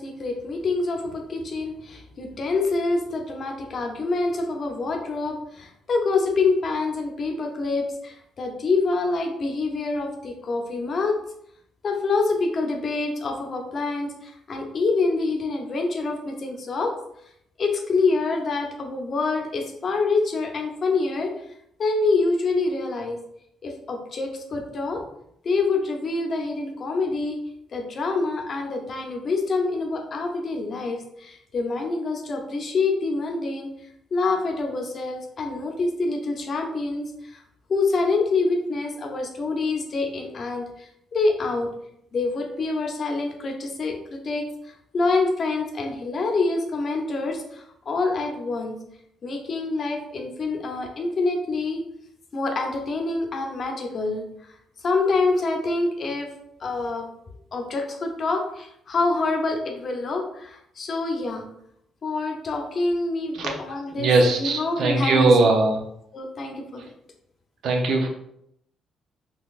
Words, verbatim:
secret meetings of our kitchen, utensils, the dramatic arguments of our wardrobe, the gossiping pans and paper clips, the diva-like behavior of the coffee mugs, the philosophical debates of our plants, and even the hidden adventure of missing socks, it's clear that our world is far richer and funnier than we usually realize. If objects could talk, they would reveal the hidden comedy, the drama, and the tiny wisdom in our everyday lives, reminding us to appreciate the mundane, laugh at ourselves, and notice the little champions who silently witness our stories day in and day out. They would be our silent critici- critics, loyal friends, and hilarious commenters all at once, making life infin- uh, infinitely more entertaining and magical. Sometimes I think if uh, objects could talk, how horrible it will look. So, yeah, for talking me on this, you Yes, know, thank you. behind the scenes. Uh, So, thank you for that. thank you